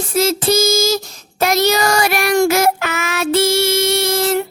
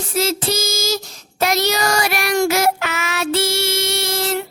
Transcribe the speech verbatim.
થી તર્યો રંગ આદિ